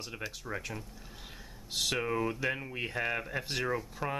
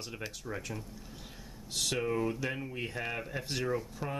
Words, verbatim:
positive x direction. So then we have f zero prime